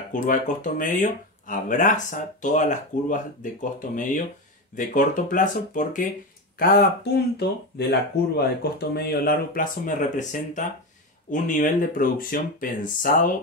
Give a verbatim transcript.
La curva de costo medio abraza todas las curvas de costo medio de corto plazo porque cada punto de la curva de costo medio a largo plazo me representa un nivel de producción pensado